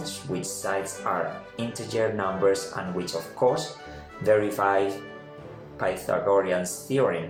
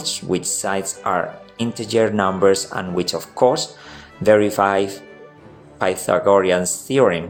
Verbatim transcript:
which sides are integer numbers and which of course verify Pythagorean's theorem.